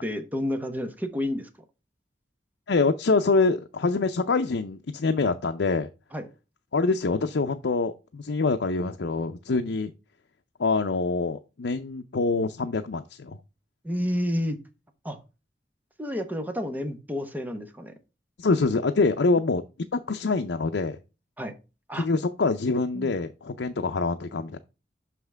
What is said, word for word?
てどんな感じなんですか？結構いいんですか？ええ、私はそれ、初め社会人いちねんめだったんで、はい。あれですよ、私は本当、別に今だから言いますけど、普通に、あの、年俸さんびゃくまんでしたよ。ええ、あ、通訳の方も年俸制なんですかね。そうです、そうです。あで、あれはもう委託社員なので、はい。あ、結局そこから自分そう、で保険とか払わんといかんみたいな。